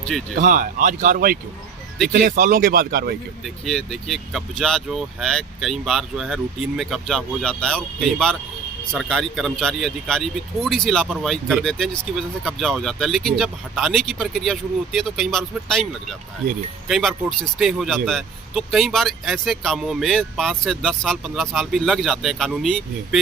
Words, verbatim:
जी जी कहाँ है आज कार्रवाई क्यों? इतने सालों के बाद कार्रवाई क्यों? देखिए देखिए कब्जा जो है कई बार जो है रूटीन में कब्जा हो जाता है और कई बार सरकारी कर्मचारी अधिकारी भी थोड़ी सी लापरवाही कर देते हैं जिसकी वजह से कब्जा हो जाता है। लेकिन जब हटाने की प्रक्रिया शुरू होती है तो कई बार उसमें टाइम लग जाता है, कई बार कोर्ट से स्टे हो जाता है, तो कई बार ऐसे कामों में पाँच से दस साल पंद्रह साल भी लग जाते हैं कानूनी पे